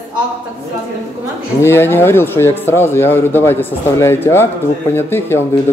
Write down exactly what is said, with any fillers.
акт сразу документы? Не, я не говорил, что я сразу, я говорю, давайте составляйте акт, двух понятых, я вам даю